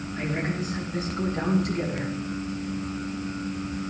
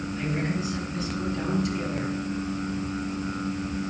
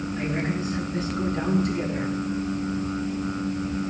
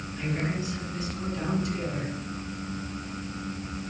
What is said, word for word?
Pray your ancestors go down together.